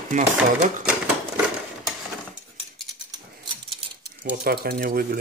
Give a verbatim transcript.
насадок. Вот так они выглядят.